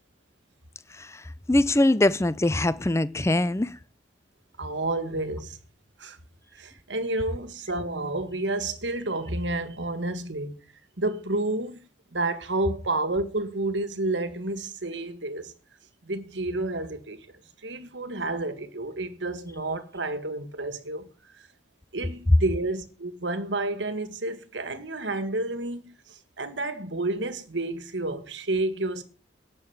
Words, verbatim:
Which will definitely happen again. Always. And you know, somehow we are still talking, and honestly, the proof that how powerful food is, let me say this with zero hesitation. Street food has attitude, it does not try to impress you. It dares you one bite and it says, "Can you handle me?" And that boldness wakes you up, shake your